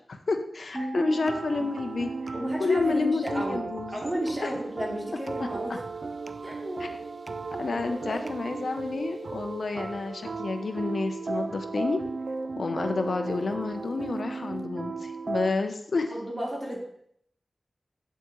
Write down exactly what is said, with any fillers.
انا مش عارفه الم البيت، كل ما الم الدنيا تبوظ. عموما الشقه بتتلم، مش دي كده معروف. انا انت عارفه انا عايزه اعمل ايه؟ والله انا شكلي هجيب الناس تنظف تاني، واقوم اخده بعضي ولما هدومي ورايحه عند مامتي بس. خدوا بقى فتره